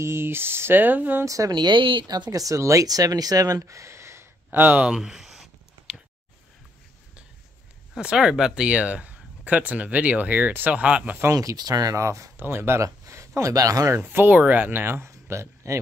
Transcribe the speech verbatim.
seventy-seven, seventy-eight. I think it's the late seventy-seven. Um, I'm sorry about the uh, cuts in the video here. It's so hot, my phone keeps turning off. It's only about a, it's only about one hundred four right now. But anyway.